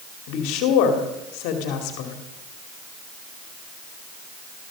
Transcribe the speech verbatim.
"Be sure," said Jasper.